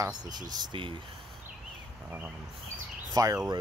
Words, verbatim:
This is the um, fire road.